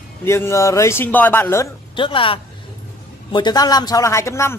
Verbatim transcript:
Miếng uh, Racing Boy bản lớn trước là một chấm tám mươi lăm, sau là hai chấm năm.